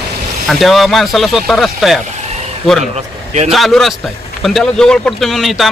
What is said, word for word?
आणि तेव्हा माणसाला स्वतः रस्ता आहे आता वरून चालू रस्ता आहे, पण त्याला जवळ पडतो म्हणून इथं